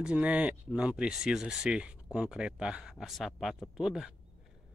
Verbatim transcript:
Né, não precisa se concretar a sapata toda,